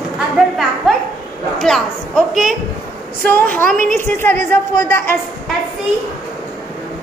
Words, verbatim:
other backward class. Okay. So how many seats are reserved for the S C?